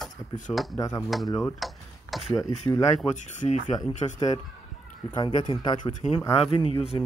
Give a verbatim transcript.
episode that I'm going to load. If you if you like what you see, if you are interested, you can get in touch with him. I haven't used him